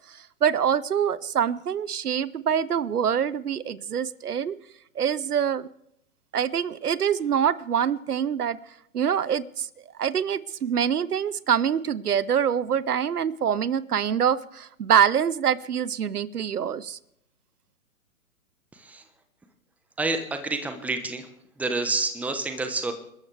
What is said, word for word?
but also something shaped by the world we exist in. Is uh, I think it is not one thing that, you know, it's, I think it's many things coming together over time and forming a kind of balance that feels uniquely yours. I agree completely. There is no single source